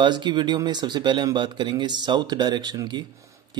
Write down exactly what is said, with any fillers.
आज की वीडियो में सबसे पहले हम बात करेंगे साउथ डायरेक्शन की